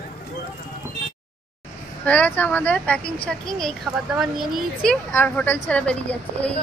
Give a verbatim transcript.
হয়ে গেছে আমাদের প্যাকিং শ্যাকিং, এই খাবার দাবার নিয়ে নিয়েছি আর হোটেল ছেড়ে বেরিয়ে যাচ্ছি। এই